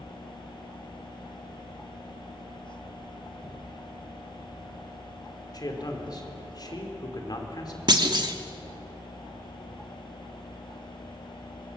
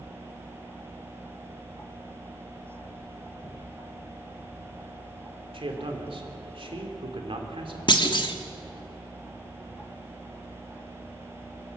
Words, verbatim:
She had done this, she who could not pass it.